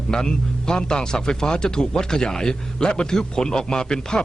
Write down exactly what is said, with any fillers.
นั้นความต่างศักย์ไฟฟ้าจะถูกวัดขยายและบันทึกผลออกมาเป็นภาพ